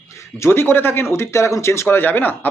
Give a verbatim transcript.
যদি করে থাকেন অতীতটা এখন চেঞ্জ করা যাবে না।